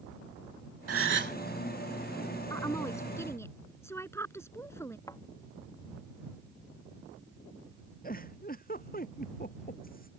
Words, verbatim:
I'm always forgetting it, so I popped a spoonful in. My nose.